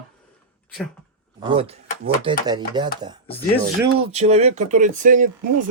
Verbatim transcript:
Че? Вот, вот это, ребята. Здесь жил человек, который ценит музыку.